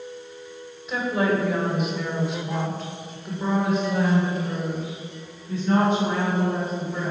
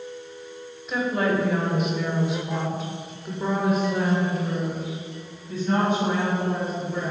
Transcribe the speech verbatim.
Step lightly on this narrow spot, the broadest land that grows. 'Tis not so ample as the breast.